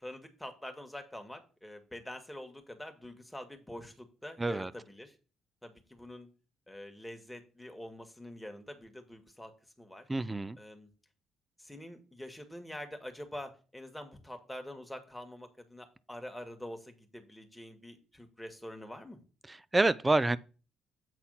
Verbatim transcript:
Tanıdık tatlardan uzak kalmak, eee, bedensel olduğu kadar duygusal bir boşluk da Evet. yaratabilir. Tabii ki bunun, eee, lezzetli olmasının yanında bir de duygusal kısmı var. Hı hı. Emm, senin yaşadığın yerde acaba en azından bu tatlardan uzak kalmamak adına ara ara da olsa gidebileceğin bir Türk restoranı var mı? Evet, var. Hani